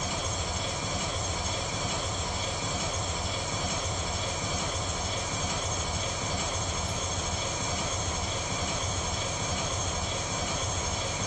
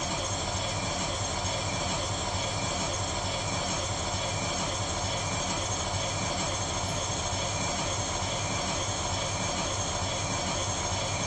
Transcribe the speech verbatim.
(no speech)